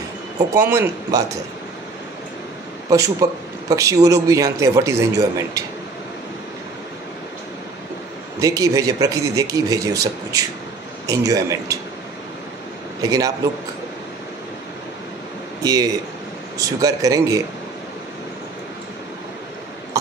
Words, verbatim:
वो कॉमन बात है, पशु पक, पक्षी वो लोग भी जानते हैं व्हाट इज़ एन्जॉयमेंट। देखी भेजे, प्रकृति देखी भेजे सब कुछ एन्जॉयमेंट। लेकिन आप लोग ये स्वीकार करेंगे